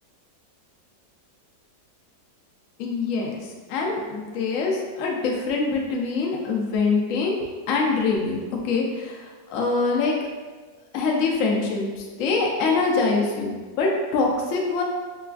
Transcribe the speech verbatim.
Yes, and there's a difference between venting and draining. Okay, uh, like healthy friendships, they energize you, but toxic ones